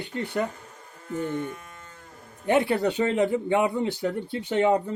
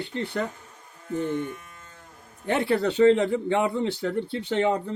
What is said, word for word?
İşteyse e, herkese söyledim, yardım istedim. Kimse yardım